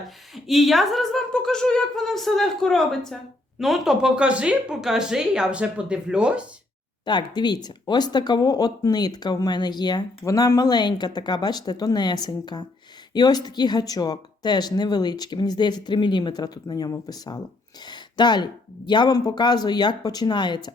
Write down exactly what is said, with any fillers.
І я зараз вам покажу, як воно все легко робиться. Ну, то покажи, покажи, я вже подивлюсь. Так, дивіться, ось така от нитка в мене є. Вона маленька така, бачите, тонесенька. І ось такий гачок, теж невеличкий. Мені здається, три міліметри тут на ньому писало. Далі, я вам показую, як починається.